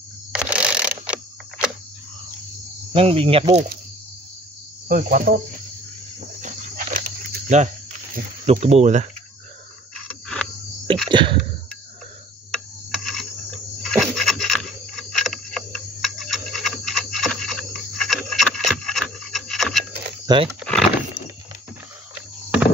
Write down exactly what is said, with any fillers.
đang bị nghẹt bô hơi quá tốt. Đây đục cái bô này ra. Đấy